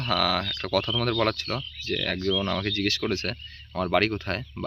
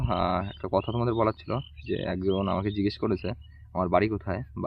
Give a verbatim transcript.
হ্যাঁ, একটা কথা তোমাদের বলার ছিল যে একজন আমাকে জিজ্ঞেস করেছে আমার বাড়ি কোথায়।